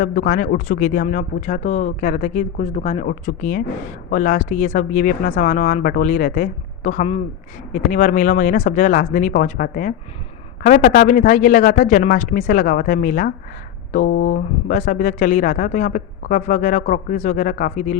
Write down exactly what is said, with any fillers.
सब दुकानें उठ चुकी थी। हमने पूछा तो कह रहा था कि कुछ दुकानें उठ चुकी हैं और लास्ट ये सब ये भी अपना सामान वामान बटोल ही रहते। तो हम इतनी बार मेलों में गए ना, सब जगह लास्ट दिन ही पहुंच पाते हैं। हमें पता भी नहीं था, ये लगा था जन्माष्टमी से लगा हुआ था मेला, तो बस अभी तक चल ही रहा था। तो यहाँ पे कप वगैरह क्रॉकरीज वगैरह काफ़ी थी।